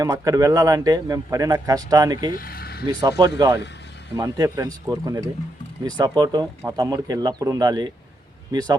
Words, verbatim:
మేము అక్కడ వెళ్ళాలంటే మేము పడిన కష్టానికి మీ సపోర్ట్ కావాలి. మేము అంతే ఫ్రెండ్స్ కోరుకునేది. మీ సపోర్టు మా తమ్ముడికి ఎల్లప్పుడూ ఉండాలి. మీ సపోర్ట్